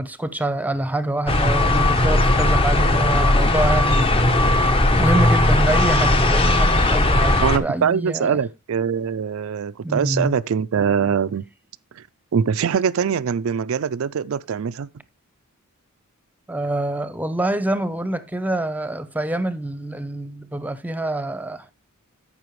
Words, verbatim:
ما تسكتش على على حاجة واحدة، إنك تدور في كذا حاجة. الموضوع يعني مهم جدا لأي حد، لأي حد في أي هو حاجة انا في كنت عايز أي. اسالك آه، كنت عايز مم. اسالك انت انت في حاجة تانية جنب مجالك ده تقدر تعملها؟ أه والله زي ما بقول لك كده، في أيام اللي ببقى فيها